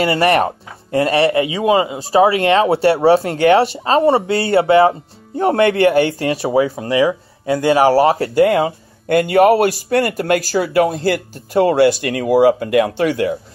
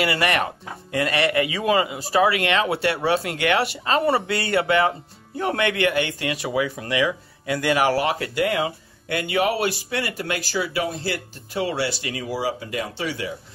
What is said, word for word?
in and out. And you want starting out with that roughing gouge, I want to be about, you know, maybe an eighth inch away from there, and then I lock it down. And you always spin it to make sure it don't hit the tool rest anywhere up and down through there.